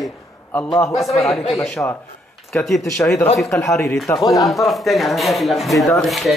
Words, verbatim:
الله أكبر عليك يا بشار. كتيبة الشهيد رفيق الحريري تقول على الطرف الثاني على هذاك